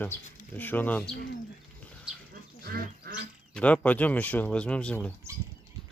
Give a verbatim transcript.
Еще надо. Да, пойдем еще возьмем земли.